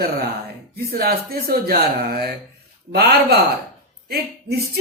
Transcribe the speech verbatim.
कर रहा है, जिस रास्ते से वो जा रहा है, बार बार एक निश्चित